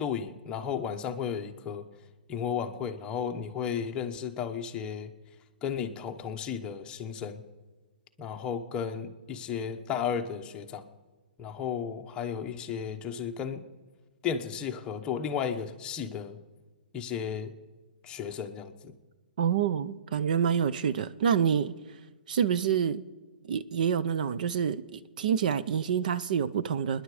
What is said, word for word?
露营，然后晚上会有一个萤火晚会，然后你会认识到一些跟你同同系的新生，然后跟一些大二的学长，然后还有一些就是跟电子系合作另外一个系的一些学生这样子。哦，感觉蛮有趣的。那你是不是也也有那种，就是听起来迎新它是有不同的